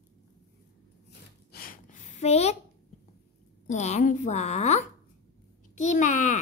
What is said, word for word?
Viết dạng vở Kim à.